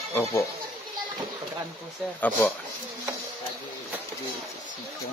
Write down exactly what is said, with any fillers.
Opo. Pagkaan po, sir. Opo. Lagi di